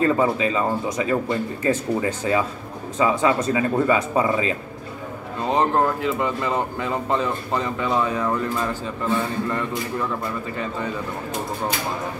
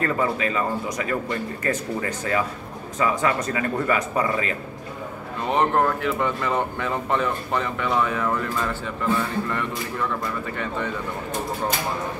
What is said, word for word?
kilpailu teillä on tuossa joukkueen keskuudessa ja saa, saako siinä niin kuin hyvää sparria? No on kova kilpailu, meillä on, meillä on paljon, paljon pelaajia ja ylimääräisiä pelaajia, niin kyllä joutuu niin kuin joka päivä tekemään töitä, että mahtuu koko